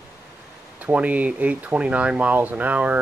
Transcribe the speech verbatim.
twenty-eight, twenty-nine miles an hour.